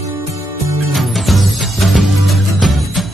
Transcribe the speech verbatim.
(no speech)